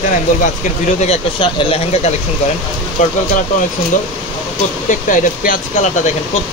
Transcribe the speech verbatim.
আমি বলবো আজকের ভিডিও থেকে একটা লেহেঙ্গা কালেকশন করেন। পার্পল কালারটা অনেক সুন্দর, প্রত্যেকটা এটা পেঁয়াজ কালারটা দেখেন।